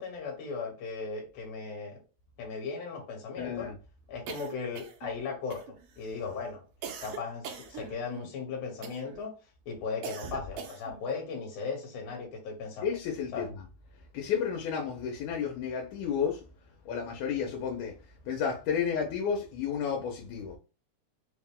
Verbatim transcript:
negativa que, que me, que me vienen los pensamientos, Mm, es como que el- ahí la corto y digo, bueno, capaz se queda en un simple pensamiento y puede que no pase. O sea, puede que ni se dé ese escenario que estoy pensando, Ese es el ¿sabes? tema. Que siempre nos llenamos de escenarios negativos, o la mayoría, suponte, pensás tres negativos y uno positivo.